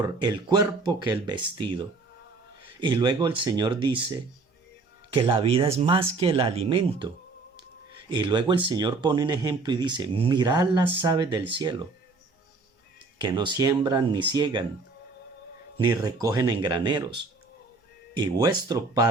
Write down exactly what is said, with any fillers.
el cuerpo que el vestido. Y luego el Señor dice que la vida es más que el alimento. Y luego el Señor pone un ejemplo y dice, mirad las aves del cielo, que no siembran ni siegan, ni recogen en graneros, y vuestro Padre